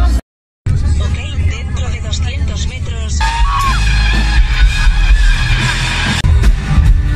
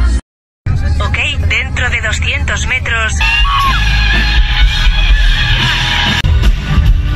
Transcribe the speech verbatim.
Ok, dentro de doscientos metros.